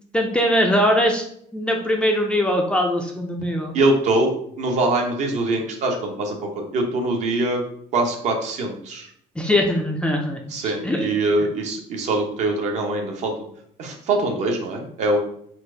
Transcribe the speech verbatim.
Centenas de horas no primeiro nível, quase o segundo nível. Eu estou, no Valheim diz o dia em que estás, quando passa para o código. Eu estou no dia quase quatrocentos. Sim, e, uh, e, e só derrotei o dragão ainda. Faltam, faltam dois, não é? É o